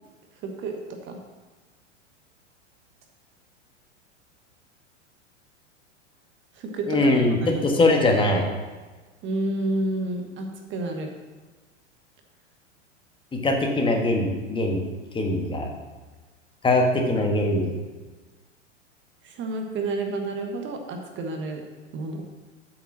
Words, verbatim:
服とか服とかでもうん、ちょっとない。それじゃない。うーん、熱くなる。理科的な原理、原理、原理が、科学的な原理。寒くなればなるほど熱くなるもの。